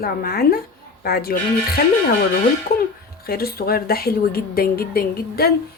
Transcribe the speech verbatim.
يطلع معانا بعد يومين يتخلل هوريهولكم. الخيار الصغير ده حلو جدا جدا جدا